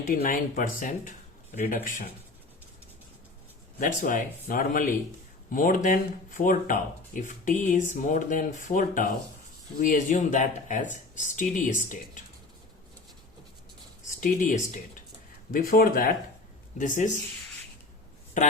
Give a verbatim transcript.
ninety-nine percent reduction. That's why normally more than four tau, if t is more than four tau, we assume that as steady state. Steady state. Before that, this is